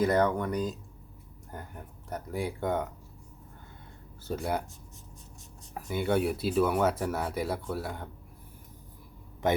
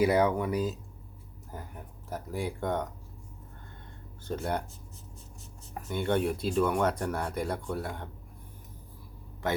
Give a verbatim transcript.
แล้ววันนี้นะครับตัดเลขก็สุดแล้วนี่ก็อยู่ที่ดวงวาสนาแต่ละคนแล้วครับ